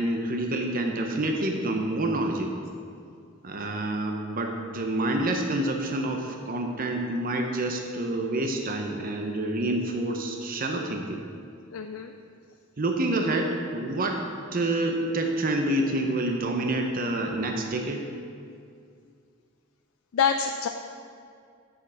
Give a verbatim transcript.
critically can definitely become more knowledgeable. Uh, but the mindless consumption of content might just uh, waste time and reinforce shallow thinking. Mm-hmm. Looking ahead, what uh, tech trend do you think will dominate the next decade? That's